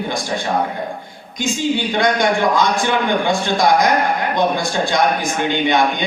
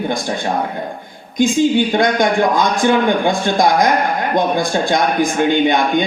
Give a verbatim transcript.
भ्रष्टाचार है। किसी भी तरह का जो आचरण में भ्रष्टता है वह भ्रष्टाचार की श्रेणी में आती है।